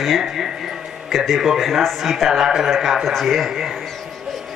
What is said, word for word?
कि देखो बहना सीता ला का लड़का तो जी है